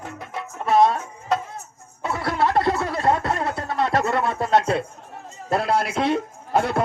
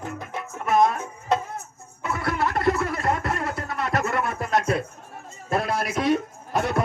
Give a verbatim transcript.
ఒక్కొక్క మాట ఒక్కొక్క సంవత్సరం వచ్చిందన్నమాట గురం అవుతుందంటే తినడానికి అది